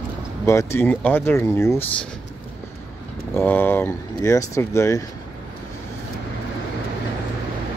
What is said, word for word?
But in other news, um, yesterday